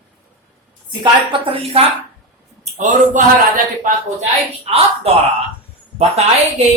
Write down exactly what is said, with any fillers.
शिकायत पत्र लिखा और वह राजा के पास पहुंचाए कि आप द्वारा बताए गए